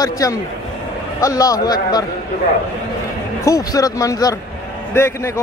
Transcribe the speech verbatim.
परचम, अल्लाह अकबर, खूबसूरत मंजर देखने को